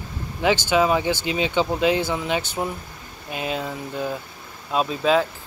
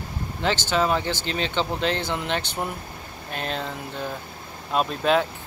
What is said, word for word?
next time, I guess give me a couple days on the next one, and uh, I'll be back